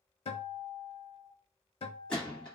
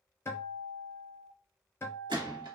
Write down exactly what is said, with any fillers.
(no speech)